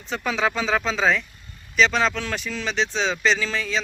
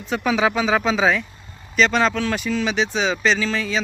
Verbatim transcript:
पंधरा पंधरा पंधरा आहे, ते पण आपण मशीनमध्येच पेरणी